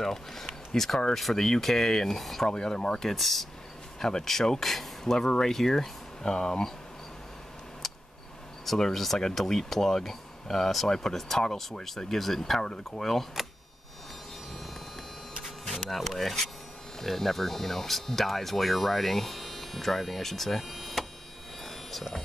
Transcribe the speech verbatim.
So these cars for the U K and probably other markets have a choke lever right here. Um, so there's just like a delete plug. Uh, so I put a toggle switch that gives it power to the coil. And that way it never, you know, dies while you're riding, driving I should say. So.